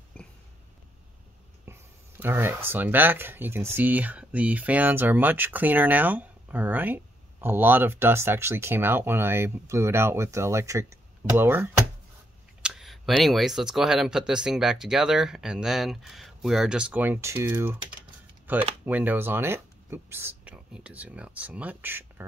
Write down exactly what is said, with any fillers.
All right, so I'm back. You can see the fans are much cleaner now. All right, a lot of dust actually came out when I blew it out with the electric blower. But anyways, let's go ahead and put this thing back together, and then we are just going to put windows on it. Oops, don't need to zoom out so much. All right.